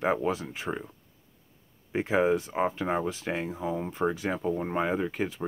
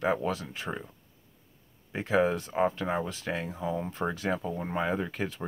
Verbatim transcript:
that wasn't true, because often I was staying home. For example, when my other kids were